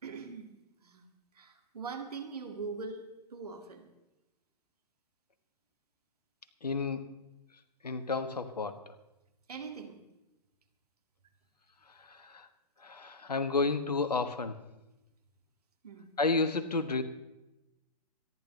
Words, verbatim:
One thing you Google too often. In in terms of what? Anything. I'm going too often. I Hmm. used to drink